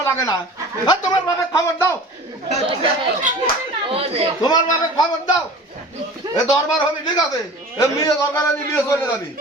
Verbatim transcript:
লাগে না তোমার বাবা খবর দাও তোমার বাবা খবর দাও এ দরবার হবে ঠিক আছে এমনি দরকার নিয়ে চলে যাবি